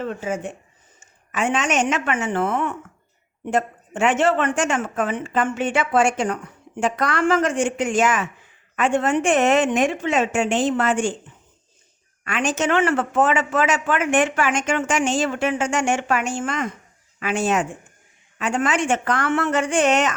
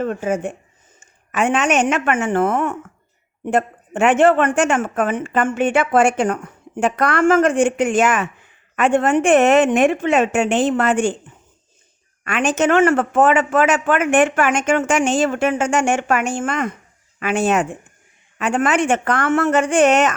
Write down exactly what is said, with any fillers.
விட்டுறது. அதனால் என்ன பண்ணணும், இந்த ரஜோகுணத்தை நம்ம கவன் கம்ப்ளீட்டாக குறைக்கணும். இந்த காமங்கிறது இருக்கு இல்லையா, அது வந்து நெருப்பில் விட்டுற நெய் மாதிரி அணைக்கணும். நம்ம போட போட போட நெருப்பை அணைக்கணும் தான், நெய்யை விட்டுன்றதா நெருப்பு அணையுமா? அணையாது. அது மாதிரி இந்த காமங்கிறது